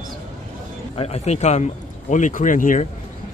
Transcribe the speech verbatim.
I, I think I'm only Korean here.